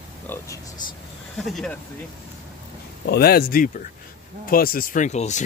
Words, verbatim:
Oh, Jesus. Yeah, see? Oh, that's deeper. Plus the sprinkles.